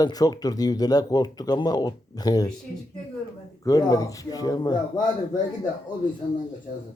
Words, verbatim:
Çoktur diyordular, korktuk ama o, bir şeycik de görmedik. Görmedik hiçbir şey ama. Ya vardır belki de o da insandan kaçardı.